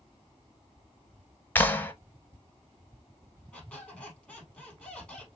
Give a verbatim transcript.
(no speech)